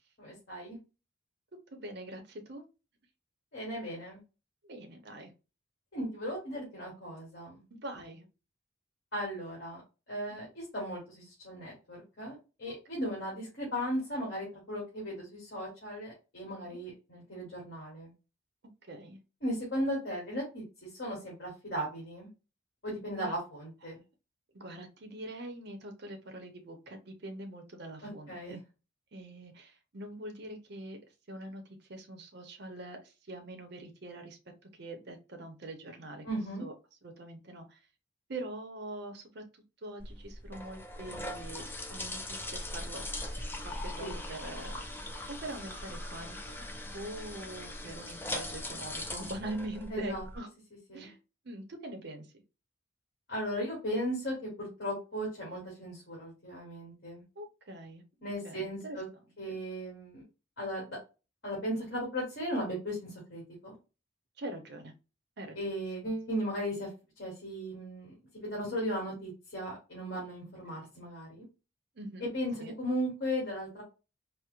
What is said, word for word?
Come stai? Tutto bene, grazie, tu? Bene, bene. Bene dai. Senti, volevo chiederti una cosa. Vai. Allora, ehm, io sto molto sui social network e vedo Okay. una discrepanza magari tra quello che vedo sui social e magari nel telegiornale. Okay. Quindi secondo te le notizie sono sempre affidabili o dipende dalla fonte? Guarda, ti direi mi hai tolto le parole di bocca, dipende molto dalla fonte. Okay. Ehm, non vuol dire che se una notizia è su un social sia meno veritiera rispetto che detta da un telegiornale, Mh-mh. questo assolutamente no. Però soprattutto oggi ci sono molte, diciamo, notizie farlocche, fatte solo per o per aumentare i fan o per un introito economico, banalmente, Esatto, ecco. sì, sì, sì. Mh, tu che ne pensi? Allora, io penso che purtroppo c'è molta censura ultimamente, Okay, nel okay, senso interessante. che, mhmm, allora da allora penso che la popolazione non abbia più il senso critico. C'hai ragione, hai Ehm, ragionissimo, sì. quindi magari si aff cioè si mhmm, si fidano solo di una notizia e non vanno a informarsi magari. Mh-mh, E penso che sì. comunque dall'altra